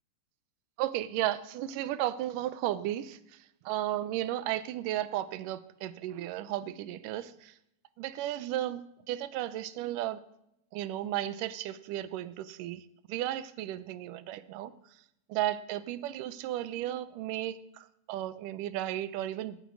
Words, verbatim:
Okay, yeah. Since we were talking about hobbies, um, you know, I think they are popping up everywhere, hobby creators, because um, there's a transitional, uh, you know, mindset shift we are going to see. We are experiencing even right now that uh, people used to earlier make, uh, maybe write or even